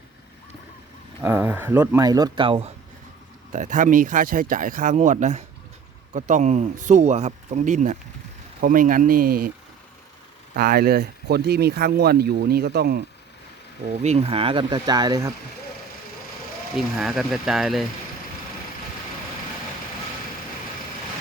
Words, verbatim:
รถใหม่รถเก่าแต่ถ้ามีค่าใช้จ่ายค่างวดนะก็ต้องสู้ครับต้องดิ้นอ่ะเพราะไม่งั้นนี่ตายเลยคนที่มีค่างวดอยู่นี่ก็ต้องโอ้วิ่งหากันกระจายเลยครับวิ่งหากันกระจายเลย